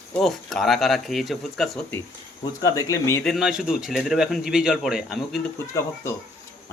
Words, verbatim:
ওহ, কারা কারা খেয়েছে ফুচকা? সত্যি ফুচকা দেখলে মেয়েদের নয় শুধু ছেলেদেরও এখন জিভেই জল পড়ে। আমিও কিন্তু ফুচকা ভক্ত।